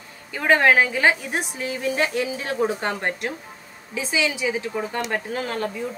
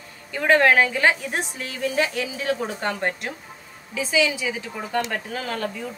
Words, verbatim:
ഇവിടെ വേണമെങ്കിൽ ഇത് സ്ലീവിന്റെ എൻഡിൽ കൊടുക്കാൻ പറ്റും, ഡിസൈൻ ചെയ്തിട്ട് കൊടുക്കാൻ പറ്റുന്ന നല്ല ബ്യൂട്ടി